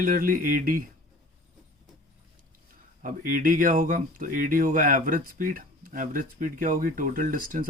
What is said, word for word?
similarly AD, अब AD क्या होगा, तो एडी होगा एवरेज स्पीड, एवरेज स्पीड क्या होगी, टोटल डिस्टेंस